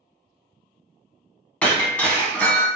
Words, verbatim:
(no speech)